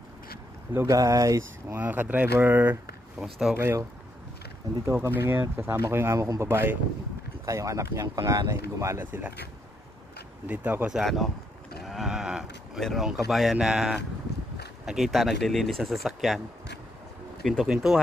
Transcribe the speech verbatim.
Hello guys, mga ka-driver, kamusta ho kayo? Nandito kami ngayon, kasama ko yung amo kong babae, kaya yung anak niyang panganay, gumala sila. Nandito ako sa ano, uh, mayroong kabayan na nakita naglilinis ng sasakyan, kwento-kwentuhan.